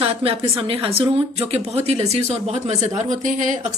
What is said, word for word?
साथ में आपके सामने हाजिर हूँ, जो कि बहुत ही लजीज और बहुत मजेदार होते हैं।